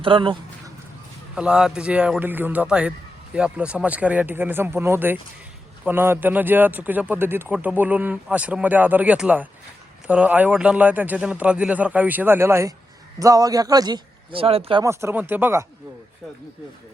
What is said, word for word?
मित्रांनो त्याला त्याचे आईवडील घेऊन जात आहेत. हे आपलं समाजकार्य या ठिकाणी संपूर्ण होत आहे. पण त्यानं ज्या चुकीच्या पद्धतीत खोटं बोलून आश्रममध्ये आधार घेतला तर आईवडिलांना त्यांच्या त्यानं त्रास दिल्यासारखा विषय झालेला आहे. जावा घ्या काळजी. शाळेत काय मास्तर म्हणते बघा.